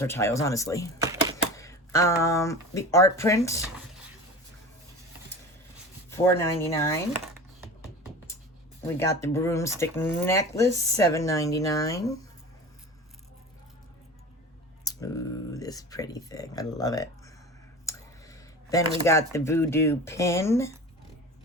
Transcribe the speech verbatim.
They're tiles, honestly. Um, the art print, four ninety-nine. We got the broomstick necklace, seven ninety-nine. Ooh, this pretty thing. I love it. Then we got the voodoo pin,